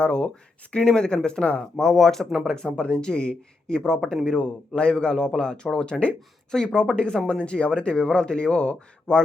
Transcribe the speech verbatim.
Screen మీద కనిపిస్తున్న మా వాట్సాప్ నెంబర్కి సంప్రదించి ఈ ప్రాపర్టీని మీరు లైవ్గా లోపల చూడవచ్చండి. సో ఈ ప్రాపర్టీకి సంబంధించి ఎవరైతే వివరాలు తెలియవో వాళ్ళ